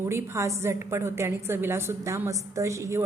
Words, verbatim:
एवढी फास्ट झटपट होते आणि चवीला सुद्धा मस्त ही